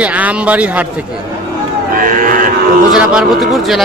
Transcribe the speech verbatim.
আমবাড়ি হাট থেকে, উপজেলা পার্বতীপুর, জেলা